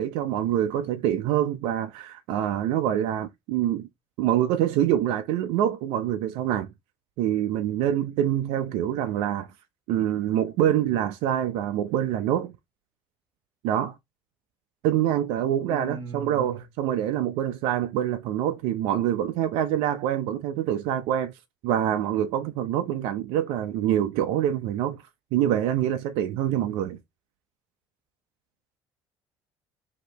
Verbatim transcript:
để cho mọi người có thể tiện hơn và uh, nó gọi là um, mọi người có thể sử dụng lại cái nốt của mọi người về sau này, thì mình nên in theo kiểu rằng là um, một bên là slide và một bên là nốt đó, in ngang tờ a bốn ra đó, xong rồi xong rồi để là một bên là slide, một bên là phần nốt, thì mọi người vẫn theo cái agenda của em, vẫn theo thứ tự slide của em, và mọi người có cái phần nốt bên cạnh rất là nhiều chỗ để mọi người nốt, thì như vậy anh nghĩ là sẽ tiện hơn cho mọi người.